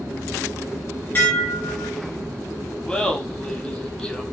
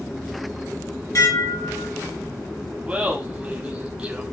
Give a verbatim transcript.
Well, ladies and gentlemen.